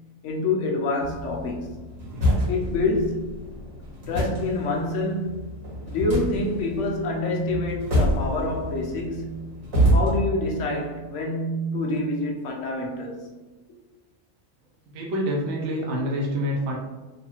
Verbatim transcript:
into advanced topics. It builds trust in oneself. Do you think people underestimate the power of basics? How do you decide when to revisit fundamentals? People definitely underestimate